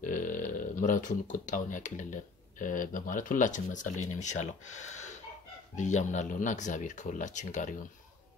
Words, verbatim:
ምራቱን ቁጣውን ያቅልልን በማለት ሁላችን መጸለይ ነው የሚሻለው ብያምናለሁና እግዚአብሔር ከሁላችን ጋር ይሁን